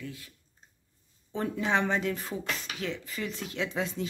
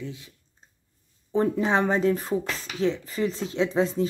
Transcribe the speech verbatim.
Ich. Unten haben wir den Fuchs. Hier fühlt sich etwas nicht